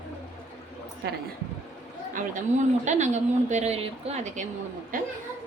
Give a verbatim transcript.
பாருங்கள். அவ்வளோதான், மூணு முட்டை. நாங்கள் மூணு பேர் இருக்கோம், அதுக்கே மூணு முட்டை.